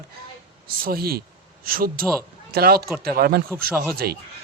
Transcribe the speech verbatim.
সহি শুদ্ধ তেলাওয়াত করতে পারবেন খুব সহজেই।